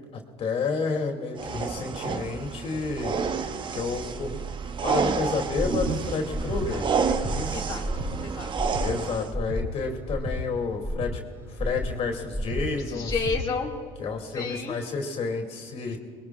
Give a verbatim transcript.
Até recentemente que eu o pesadelo é do Fred Krueger. Exato, exato. Exato. Aí teve também o Fred, Fred versus Jason. Jason. Que é uns filmes mais recentes. E